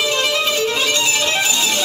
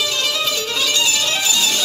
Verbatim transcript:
(no speech)